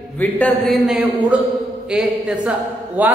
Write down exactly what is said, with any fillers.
winter green ने would हे त्याचा वास